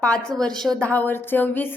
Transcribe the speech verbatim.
पाच वर्ष दहा वर्ष वीस